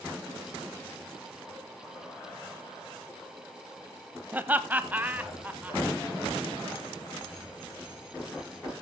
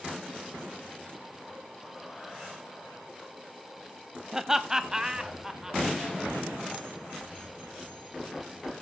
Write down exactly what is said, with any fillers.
(no speech)